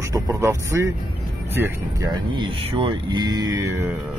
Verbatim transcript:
что продавцы техники, они еще и